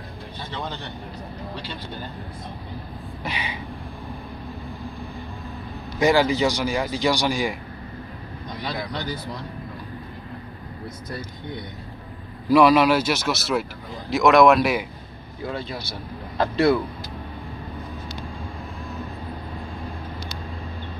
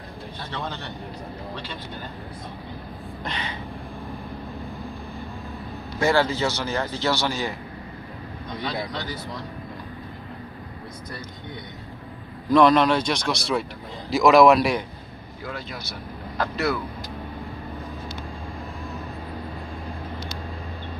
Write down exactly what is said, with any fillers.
Sasha, what are you doing? We came together. Where are the Johnson here? The Johnson here? No, not, not this one. No. We stayed here. No, no, no, just go straight. The other one there. The other Johnson. Abdul.